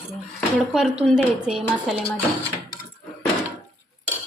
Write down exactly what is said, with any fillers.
थोडं परतून द्यायचं आहे मसाल्यामध्ये.